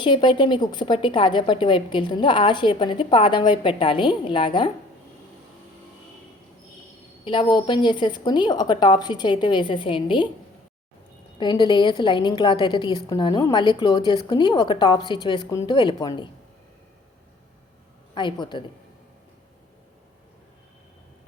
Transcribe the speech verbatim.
Shape అయితే మీకు ఉక్సు పట్టి కాజా పట్టి వైపుకి వెళ్తుందో ఆ షేప్ అనేది పాదం వైపు పెట్టాలి. ఇలాగా ఇలా ఓపెన్ చేసేసుకుని ఒక టాప్ స్టిచ్ అయితే వేసేసేయండి. రెండు లేయర్స్ లైనింగ్ క్లాత్ అయితే తీసుకున్నాను. మళ్ళీ క్లోజ్ చేసుకుని ఒక టాప్ స్టిచ్ వేసుకుంటూ వెళ్ళిపోండి, అయిపోతుంది.